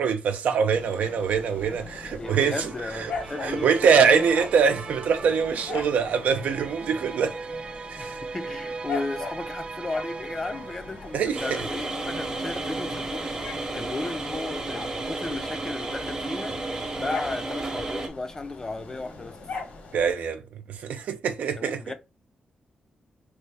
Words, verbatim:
يتفسحوا هنا وهنا وهنا وهنا وهنا وانت يا عيني انت يا عيني بتروح تاني يوم الشغل بالهموم دي كلها واصحابك يحفلوا عليك يا جدعان بجد انتوا كانوا بيقولوا ان هو من كتر المشاكل اللي دخل فيها باع ثلاث عربيات ومبقاش عنده غير عربيه واحده بس يا عيني يا